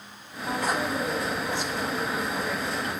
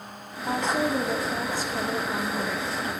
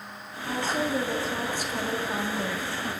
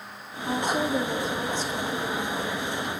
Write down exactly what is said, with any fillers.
Also, the results from the congress.